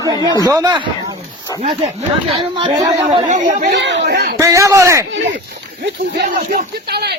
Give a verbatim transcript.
दो में पे बोले